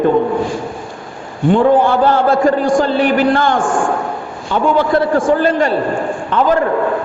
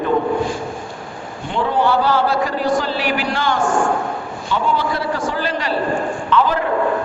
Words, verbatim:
முரு அபா பக்கர் யுஸல்லி பின்னாஸ், அபூபக்கருக்கு சொல்லுங்கள் அவர்